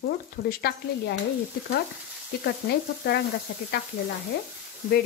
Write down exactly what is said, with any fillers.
पूड थोडीशी टाकलेली आहे. हे तिखट तिखट नाही, फक्त रंगासाठी टाकलेलं आहे. बेड